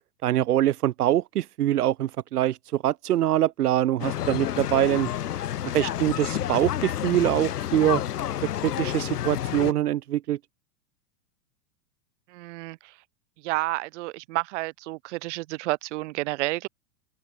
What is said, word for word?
Deine Rolle von Bauchgefühl auch im Vergleich zu rationaler Planung. Hast du da mittlerweile 'n 'n recht gutes Bauchgefühl auch für für kritische Situationen entwickelt? Hm, ja, also ich mache halt so kritische Situationen generell